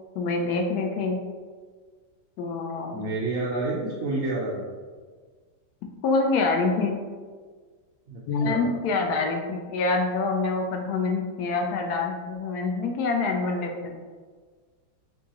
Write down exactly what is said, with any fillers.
तो मैं देख रही थी तो मेरी याद आ रही थी, स्कूल की याद आ रही थी। स्कूल की आ रही थी। ठीक डांस बात। की याद आ रही थी कि यार जो हमने वो परफॉर्मेंस किया था, डांस परफॉर्मेंस नहीं किया था एनुअल डे पे।